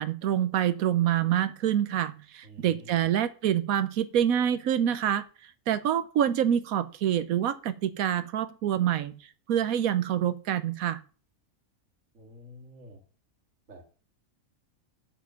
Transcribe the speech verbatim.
อันตรงไปตรงมามากขึ้นค่ะอืเด็กจะแลกมเปลี่ยนความคิดได้ง่ายขึ้นนะคะแต่ก็ควรจะมีขอบเขตหรือว่ากติกาครอบครัวใหม่เพื่อให้ยังเคารพกันค่ะ โอ้แบบ